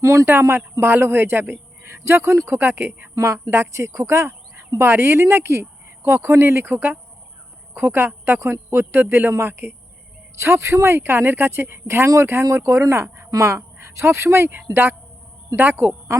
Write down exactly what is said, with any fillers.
মনটা আমার ভালো হয়ে যাবে। যখন খোকাকে মা ডাকছে, খোকা বাড়ি এলি নাকি, কখন এলি খোকা? খোকা তখন উত্তর দিল মাকে, সবসময় কানের কাছে ঘ্যাঙর ঘ্যাঙর করো না মা, সবসময় ডাক ডাকো